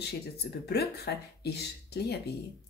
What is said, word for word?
zu überbrücken, ist die Liebe.